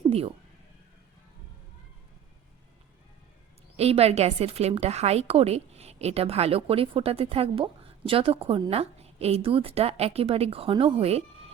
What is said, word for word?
দিও। এইবার গ্যাসের ফ্লেমটা হাই করে এটা ভালো করে ফোটাতে থাকবো যতক্ষণ না এই দুধটা একেবারে ঘন হয়ে